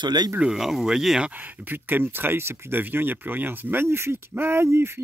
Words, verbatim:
soleil bleu, hein, vous voyez. Hein. Et plus de chemtrail, c'est plus d'avion, il n'y a plus rien. C'est magnifique, magnifique.